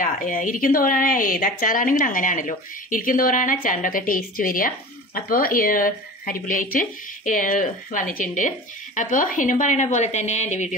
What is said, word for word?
ഇരിക്കും തോറാണ് ഏത് അച്ചാറാണെങ്കിലും അങ്ങനെയാണല്ലോ, ഇരിക്കും തോറാണ് അച്ചാറിൻ്റെ ഒക്കെ ടേസ്റ്റ് വരിക. അപ്പോൾ അടിപൊളിയായിട്ട് വന്നിട്ടുണ്ട്. അപ്പോൾ ഇന്നും പറയുന്ന പോലെ തന്നെ എൻ്റെ വീഡിയോ